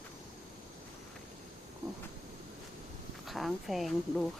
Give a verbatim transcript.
ค้างแพงดู